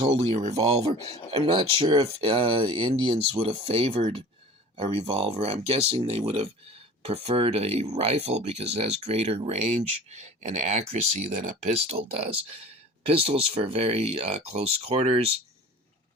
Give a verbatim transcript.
holding a revolver. I'm not sure if uh, Indians would have favored a revolver. I'm guessing they would have preferred a rifle because it has greater range and accuracy than a pistol does. Pistols for very uh, close quarters,